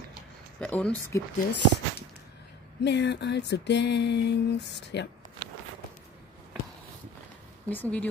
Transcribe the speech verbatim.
Bei uns gibt es mehr als du denkst. Ja. In diesem Video